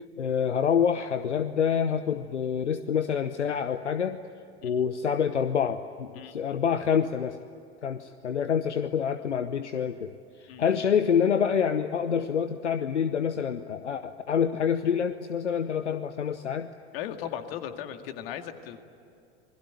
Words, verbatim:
آه، هروح هتغدى، هاخد ريست مثلا ساعه او حاجه، والساعه بقت أربعة، أربعة خمسة مثلا، خمسة، خليها خمسة عشان أكون قعدت مع البيت شوية وكده. هل شايف إن أنا بقى يعني أقدر في الوقت بتاع بالليل ده مثلا أ- أ- أعمل حاجة فريلانس مثلا ثلاث أربع خمس ساعات؟ ايوه طبعا تقدر تعمل كده. انا عايزك